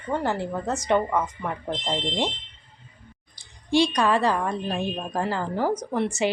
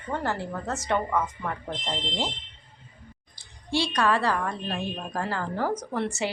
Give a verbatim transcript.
ನಾನು ಇವಾಗ stove off ಮಾಡ್ಕೊಳ್ತಾ ಇದ್ದೀನಿ. ಈ ಕಾದ ಹಾಲನ್ನ ಇವಾಗ ನಾನು ಒಂದು ಸೈಡ್